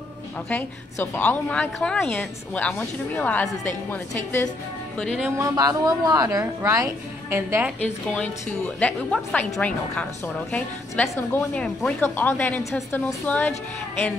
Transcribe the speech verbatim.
Okay, so for all of my clients, what I want you to realize is that you want to take this, put it in one bottle of water, right? And that is going to, that it works like Drano kind of sort of, okay? So that's going to go in there and break up all that intestinal sludge, and